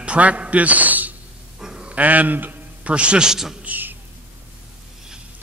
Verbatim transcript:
practice and persistence.